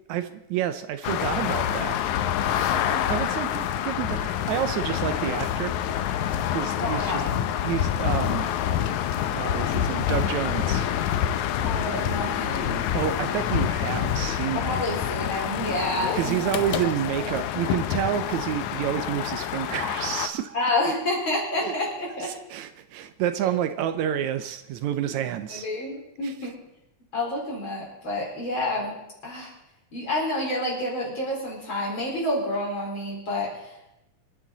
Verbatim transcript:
I've yes, I forgot about that. I would say, I also just like the actor. He's, he's just he's um he's Doug Jones. Oh, I bet you have seen him. Yeah. Because he's always in makeup. You can tell because he, he always moves his fingers. Uh. That's how I'm like, oh, there he is. He's moving his hands. I'll look him up, but yeah. Uh, you, I know you're like, give it, give it some time. Maybe he'll grow on me, but